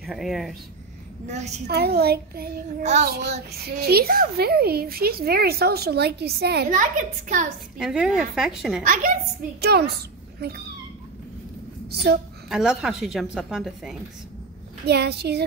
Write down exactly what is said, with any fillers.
Her ears. No, she doesn't. I like petting her. Oh, look, she she's not very. She's very social, like you said. And I can kind of speak. And very now. affectionate. I can speak. Jones. So. I love how she jumps up onto things. Yeah, she's a